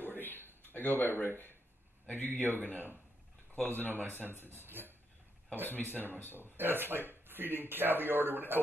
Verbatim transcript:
I go by Rick. I do yoga now. Closing on my senses. Yeah. Helps that, me center myself. That's like feeding caviar to an elephant.